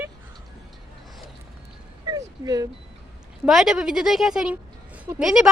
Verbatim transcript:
Bu arada bu videodayken söyleyeyim. Beni